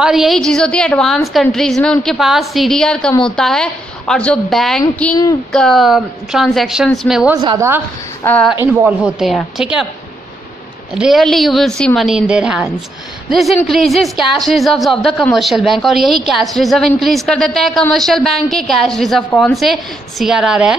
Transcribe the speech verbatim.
और यही चीज़ होती है एडवांस कंट्रीज़ में, उनके पास सी डी आर कम होता है और जो बैंकिंग ट्रांजैक्शंस में वो ज़्यादा इन्वॉल्व होते हैं, ठीक है। Rarely you will see money in their hands. This increases cash reserves of the commercial bank, और यही कैश रिजर्व इंक्रीज कर देता है कमर्शियल बैंक के। कैश रिजर्व कौन से? सी आर आर है